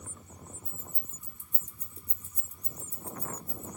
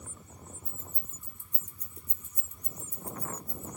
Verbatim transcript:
(no speech)